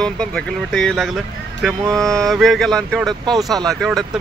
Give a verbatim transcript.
दोन पंधरा किलोमीटर यायला लागलं, त्यामुळं वेळ गेला आणि तेवढ्यात पाऊस आला, तेवढ्यात